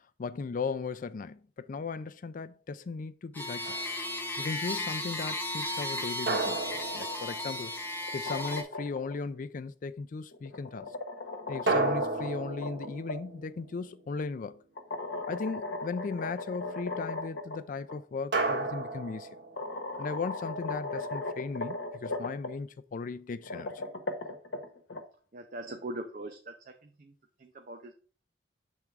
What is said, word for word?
working low hours at night. But now I understand that doesn't need to be like that. We can choose something that fits our daily routine. Like for example, if someone is free only on weekends, they can choose weekend tasks. And if someone is free only in the evening, they can choose online work. I think when we match our free time with the type of work, everything becomes easier. And I want something that doesn't drain me because my main job already takes energy. Yeah, that's a good approach. The second thing to think about is